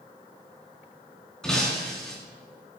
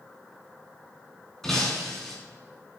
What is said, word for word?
(no speech)